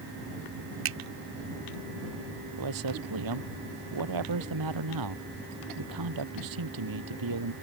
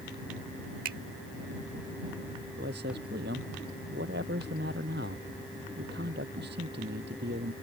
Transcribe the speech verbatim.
Wes says, Liam, whatever is the matter now? Your conduct seemed to me to be